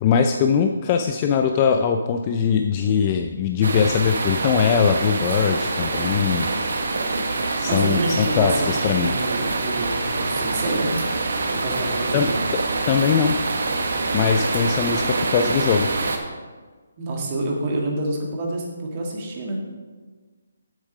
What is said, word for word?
Por mais que eu nunca assisti Naruto a- ao ponto de, de, de ver essa abertura. Então ela, Bluebird também, As são, são clássicos pra inteligências mim. do, do Sensei, por causa da Tam- música. t- também não, mas conheço a música por causa do jogo. Nossa, eu, eu, eu lembro das músicas por causa desse, porque eu assisti, né?